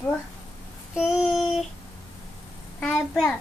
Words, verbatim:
不，第一，代表